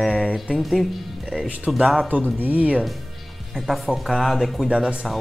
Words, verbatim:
É, tem que estudar todo dia, é estar focado, é cuidar da saúde.